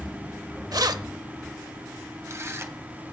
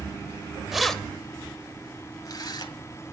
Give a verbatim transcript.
(no speech)